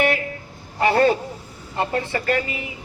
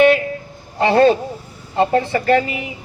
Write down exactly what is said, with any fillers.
आहोत आपण सगळ्यांनी